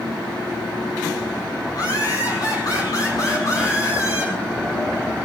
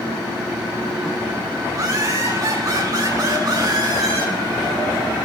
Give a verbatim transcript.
(no speech)